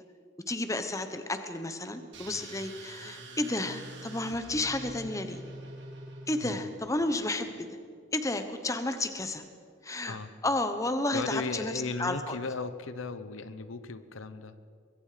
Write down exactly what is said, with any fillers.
وتيجي بقى ساعة الأكل مثلًا تبُص تلاقي إيه ده؟ طب ما عملتيش حاجة تانية ليه؟ إيه ده؟ طب أنا مش باحب ده، إيه ده؟ كنتِ عملتِ كذا. آه. آه والله يقعدوا تعبتِ ي نفسِك على يلوموكِ الفاضي. بقى وكده ويأنِّبوكِ والكلام ده.